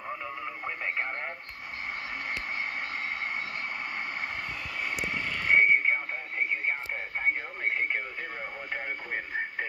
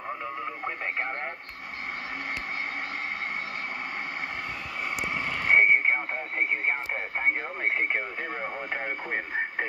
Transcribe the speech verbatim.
Honolulu, Quebec, out at. C Q Countess, C Q Countess, Tango, Mexico, zero, Hotel Queen.